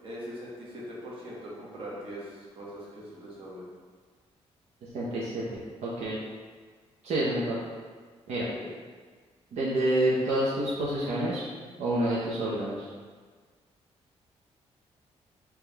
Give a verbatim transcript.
Eh, sesenta y siete por ciento comprar diez cosas que se les olvidan. Sesenta y siete, ok. Sí, es mejor. Mira, ¿vender todas tus posesiones o uno de tus órganos?